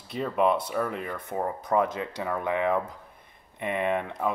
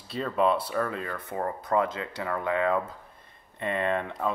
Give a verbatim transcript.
gearbox earlier for a project in our lab, and I